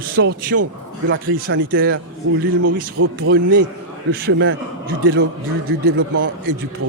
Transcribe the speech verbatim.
sortions de la crise sanitaire où l'île Maurice reprenait le chemin du, dé- du, du développement et du progrès.